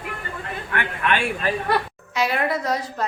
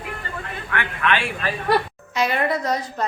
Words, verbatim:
এগারোটা দশ